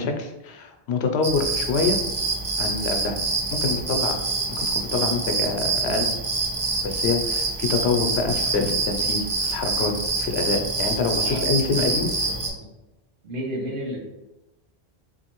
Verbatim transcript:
بشكل متطور شوية عن اللي قبلها، ممكن بتطلع ممكن تكون بتطلع منتج أقل، بس هي في تطور بقى في التمثيل، في الحركات، في الأداء. يعني أنت لو بصيت لأي فيلم قديم من من ال